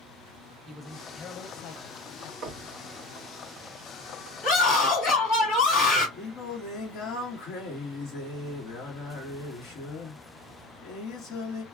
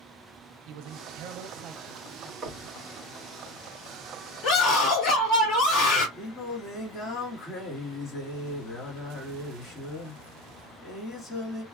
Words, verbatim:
He was in terrible excitement. No! God! People think I'm crazy, but I'm not really sure. And you told me